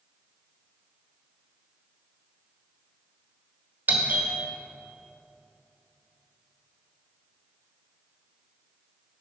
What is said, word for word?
(no speech)